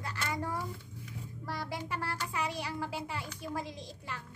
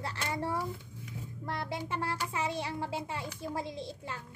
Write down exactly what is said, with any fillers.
Gaanong mabenta mga kasari, ang mabenta is yung maliliit lang.